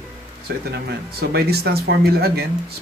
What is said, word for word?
So ito naman. So by distance formula again,